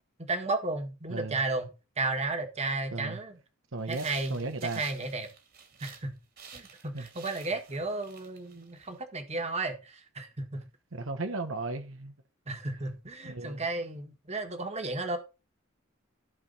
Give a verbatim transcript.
Trắng bóc luôn, đúng đẹp trai luôn, cao ráo đẹp trai, ừ. trắng, rồi hát hay, hát hay nhảy đẹp. Không phải là ghét, kiểu không thích này kia thôi. Là không thích đâu rồi. Xong cái tôi cũng không nói chuyện hết luôn.